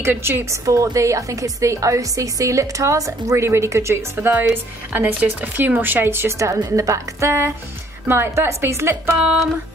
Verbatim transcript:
Good dupes for the, I think it's the O C C lip tars. Really, really good dupes for those. And there's just a few more shades just down in the back there. My Burt's Bees lip balm.